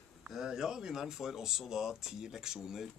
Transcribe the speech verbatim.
Ja, vinneren får også da ti leksjoner